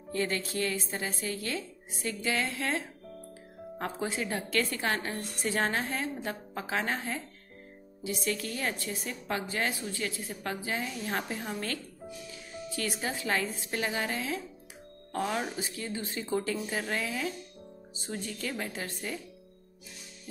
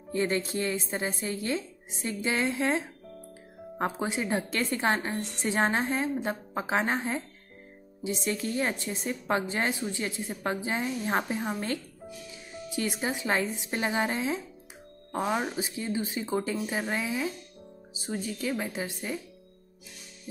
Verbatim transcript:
ये देखिए इस तरह से ये सिक गए हैं। आपको इसे ढक के सिजाना है, मतलब पकाना है, जिससे कि ये अच्छे से पक जाए, सूजी अच्छे से पक जाए। यहाँ पे हम एक चीज़ का स्लाइस इस पे लगा रहे हैं और उसकी दूसरी कोटिंग कर रहे हैं सूजी के बैटर से।